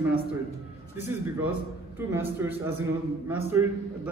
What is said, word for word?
mastoid. This is because two mastoids, as you know, mastoid